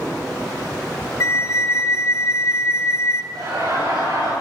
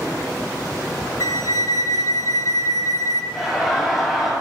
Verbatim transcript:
(no speech)